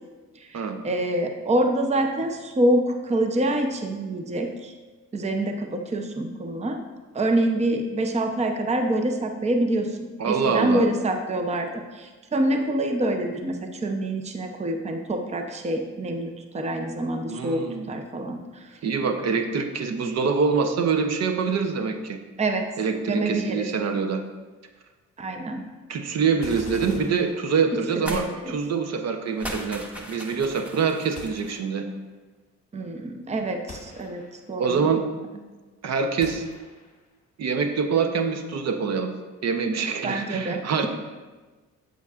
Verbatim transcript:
Hıı. Eee, orada zaten soğuk kalacağı için yiyecek, üzerini de kapatıyorsun kumla. Örneğin bir beş altı ay kadar böyle saklayabiliyorsun. Allah Eskiden böyle Allah. saklıyorlardı. Çömlek olayı da öyledir. Mesela çömleğin içine koyup, hani, toprak şey, nemli tutar, aynı zamanda soğuk Hımm. tutar falan. İyi bak, elektrik kesi buzdolabı olmazsa böyle bir şey yapabiliriz demek ki. Evet, Elektriğin kesildiği gömebiliriz. senaryoda. Aynen. "Tütsüleyebiliriz" dedin. Bir de tuza yatıracağız ama tuz da bu sefer kıymete biner. Biz biliyorsak bunu herkes bilecek şimdi. Hımm. Evet, evet, O doğru. zaman herkes yemek depolarken biz tuz depolayalım. Yemeği bir şekilde Bence de. hal